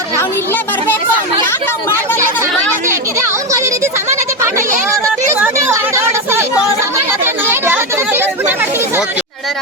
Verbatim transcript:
ಅವ್ನು ಇಲ್ಲೇ ಬರಬೇಕು ಯಾಕೆ ಮಾಡಲಾಗಿದೆ ಅವ್ನು ಅದೇ ರೀತಿ ಸಮಾನತೆ ಪಾಠ ಏನು ತಿಳಿಸ್ಬಿಟ್ಟು ಸಮಾನತೆ ಮಾಡ್ತೀವಿ.